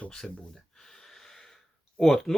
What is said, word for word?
то все буде. От, ну,